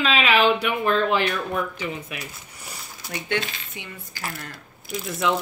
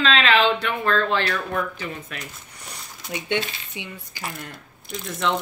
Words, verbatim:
night out, don't wear it while you're at work doing things. Like this seems kind of, the Zelda